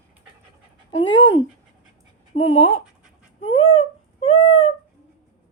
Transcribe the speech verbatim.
Ano yun? Mama?